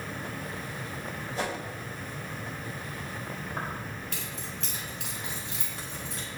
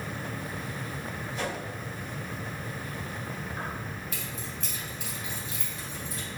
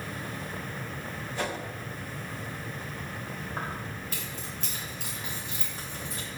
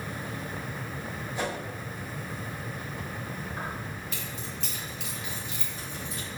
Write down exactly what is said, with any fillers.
(no speech)